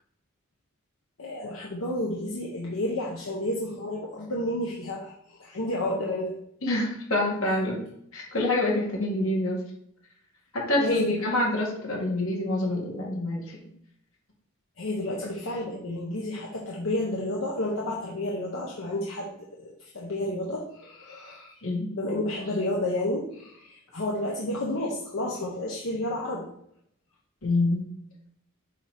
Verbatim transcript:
آه، انا بحب الجو الانجليزي الليلي علشان لازم هم يبقوا افضل مني فيها. عندي عقده منه. صح فعلا. كل حاجة بقت محتاجة انجليزي اصلا. حتى في في لازم. الجامعة الدراسة بتبقى بالانجليزي معظم المواد فيه. هي دلوقتي بالفعل بقت بالانجليزي، حتى تربيه الرياضه، انا متابعه تربيه رياضه عشان عندي حد في تربيه رياضه، مم. بما اني بحب الرياضه يعني. هو دلوقتي بياخد ماس، خلاص ما بقاش فيه رياضه عربي. مم.